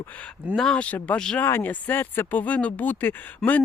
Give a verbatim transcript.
Наше бажання, серце повинно бути, ми